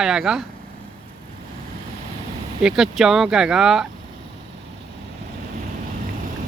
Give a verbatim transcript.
ਹੈਗਾ ਇੱਕ ਚੌਂਕ ਹੈਗਾ